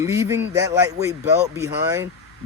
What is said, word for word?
leaving that lightweight belt behind